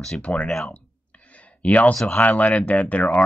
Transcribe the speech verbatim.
he pointed out. He also highlighted that there are